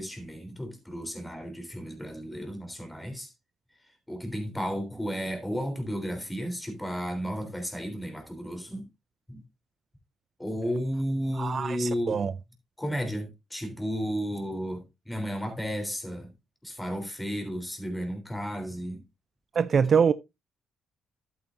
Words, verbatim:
investimento para o cenário de filmes brasileiros, nacionais. O que tem palco é ou autobiografias, tipo a nova que vai sair do Ney Matogrosso, Ah, esse é ou bom. comédia, tipo Minha Mãe é uma Peça, Os Farofeiros, Se Beber Não Case. É, tem até o